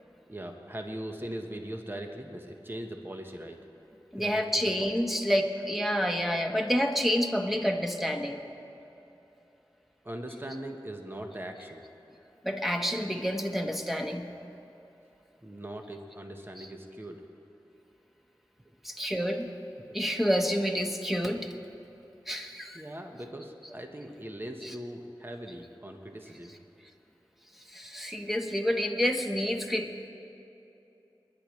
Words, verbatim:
Yeah, have you seen his videos directly? Yes, it changed the policy, right? They have changed, like, yeah, yeah, yeah, but they have changed public understanding. Understanding is not the action. But action begins with understanding. Not if understanding is skewed. Skewed? You assume it is skewed? Yeah, because I think he leans too heavily on criticism. Seriously, but India needs crit-